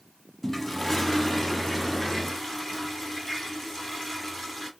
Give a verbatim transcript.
(no speech)